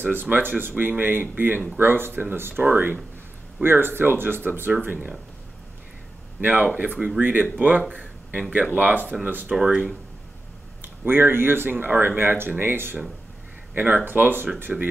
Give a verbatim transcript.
As much as we may be engrossed in the story, we are still just observing it. Now, if we read a book and get lost in the story, we are using our imagination and are closer to the